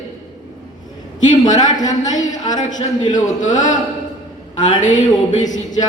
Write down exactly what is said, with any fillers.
की मराठ्यांनाही आरक्षण दिलं होतं आणि ओबीसीच्या